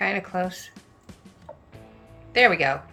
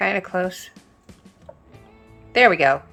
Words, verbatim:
Kind of close. There we go.